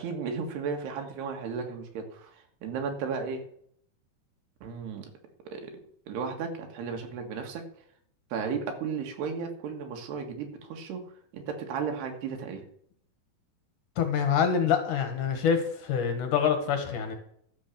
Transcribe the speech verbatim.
اكيد مليون في المية في حد فيهم هيحل لك المشكلة. انما انت بقى ايه، مم، إيه، لوحدك هتحل مشاكلك بنفسك. فيبقى كل شوية كل مشروع جديد بتخشه انت بتتعلم حاجة جديدة تقريبا. طب ما يا معلم، لا يعني انا شايف ان ده غلط فشخ يعني.